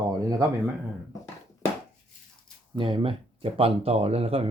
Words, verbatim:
ต่อเลยนะครับเห็นไหมเนี่ยเห็นไหมจะปั่นต่อแล้วนะครับ